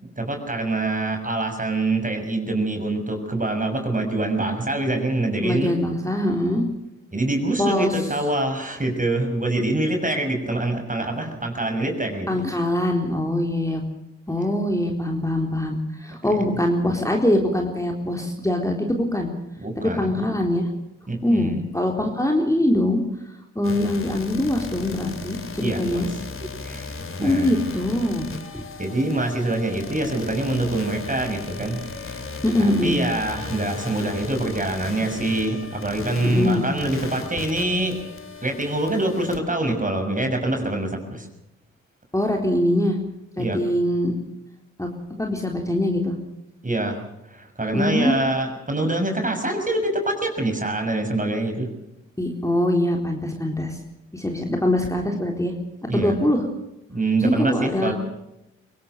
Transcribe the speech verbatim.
apa karena alasan T N I demi untuk keba apa kemajuan bangsa misalnya ngadain Kemajuan bangsa, heeh. jadi digusur itu Pos sawah gitu buat jadiin militer gitu tang tang apa pangkalan militer gitu. pangkalan. Oh iya, iya. Oh iya, paham, paham, paham. Oh, Kayak bukan pos aja ya, bukan kayak pos jaga gitu, bukan. Tapi bukan. pangkalan ya. Uh, Mm-mm. kalau pangkalan ini dong, eh, yang diambil luas dong berarti Iya ceritanya. luas. Oh Nah, gitu. jadi mahasiswanya itu ya sebutannya mendukung mereka gitu kan. Tapi Mm-mm, ya nggak semudah itu perjalanannya sih. Apalagi kan mm-mm. bahkan lebih tepatnya ini rating umurnya dua puluh satu tahun nih kalau eh delapan belas delapan belas delapan belas. Oh, rating ininya, Iya, rating eh, apa bisa bacanya gitu. iya. Karena ya Oh, penuh dengan kekerasan sih lebih tepatnya penyiksaan dan lain sebagainya itu. i- oh iya, pantas, pantas. Bisa, bisa. delapan belas ke atas berarti ya? Atau Iya. dua puluh? Hmm, Soalnya delapan belas kalau sih ada, kalau